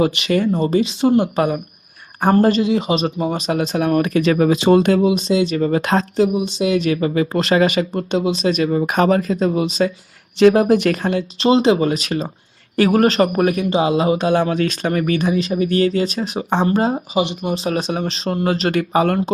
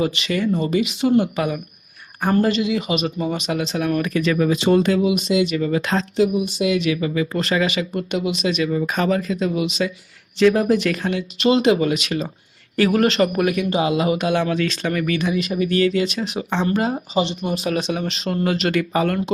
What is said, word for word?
হচ্ছে নবীর সুন্নত পালন। আমরা যদি হযরত মুহাম্মদ সাল্লাল্লাহু আলাইহি সাল্লাম আমাদেরকে যেভাবে চলতে বলছে, যেভাবে থাকতে বলছে, যেভাবে পোশাক আশাক পরতে বলছে, যেভাবে খাবার খেতে বলছে, যেভাবে যেখানে চলতে বলেছিল, এগুলো সবগুলো কিন্তু আল্লাহ তাআলা আমাদের ইসলামে বিধান হিসাবে দিয়ে দিয়েছে। সো আমরা হযরত মুহাম্মদ সাল্লাল্লাহু আলাইহি সাল্লামের সুন্নত যদি পালন